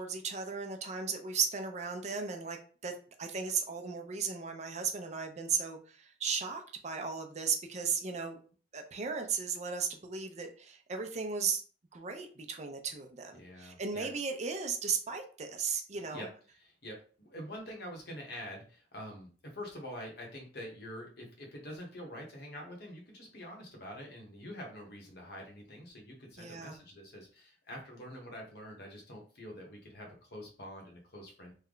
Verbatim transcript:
towards each other and the times that we've spent around them, and, like, that I think it's all the more reason why my husband and I have been so shocked by all of this because, you know, appearances led us to believe that everything was great between the two of them, Yeah, and yeah. maybe it is despite this, you know? Yep, yep. And one thing I was gonna add, um, and first of all, I I think that you're if if it doesn't feel right to hang out with him, you could just be honest about it, and you have no reason to hide anything, so you could send a Yeah. message that says, "After learning what I've learned, I just don't feel that we could have a close bond and a close friend